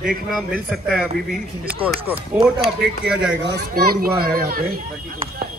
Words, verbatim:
देखना मिल सकता है अभी भी। स्कोर स्कोर स्कोर अपडेट किया जाएगा। स्कोर हुआ है यहाँ पे